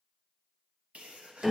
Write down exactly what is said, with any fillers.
(no speech)